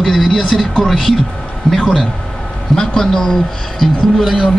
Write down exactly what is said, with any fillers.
Lo que debería hacer es corregir, mejorar. Más cuando en julio del año dos mil